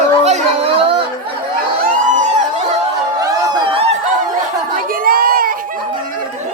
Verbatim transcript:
അയ്യോ